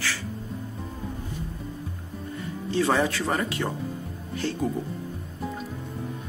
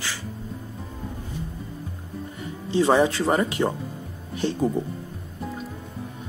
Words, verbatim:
E vai ativar aqui, ó, Hey Google.